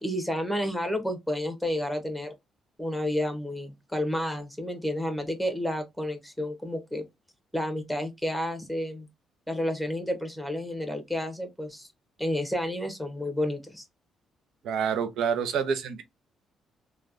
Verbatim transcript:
y si saben manejarlo, pues pueden hasta llegar a tener una vida muy calmada, ¿sí me entiendes? Además de que la conexión, como que las amistades que hacen, las relaciones interpersonales en general que hacen, pues en ese anime son muy bonitas. Claro, claro, o sea, te sentí